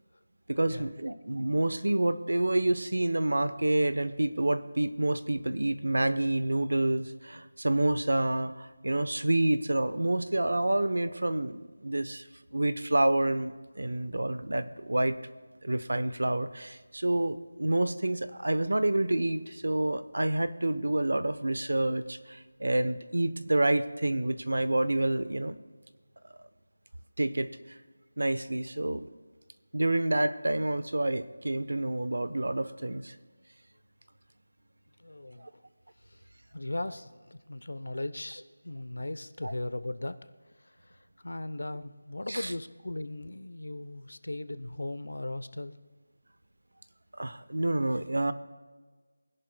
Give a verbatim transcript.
because Yeah. m- mostly whatever you see in the market and people what pe- most people eat, maggi noodles, samosa, you know, sweets and all, mostly are all made from this wheat flour and, and all that white refined flour. So most things I was not able to eat, so I had to do a lot of research and eat the right thing which my body will, you know, take it nicely. So during that time also I came to know about a lot of things. Oh, you have that much of knowledge. Nice to hear about that. And um, what about your schooling? You stayed in home or hostel? No, no, no. Yeah,